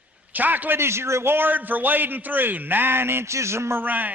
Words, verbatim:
Chocolate is your reward for wading through nine inches of meringue.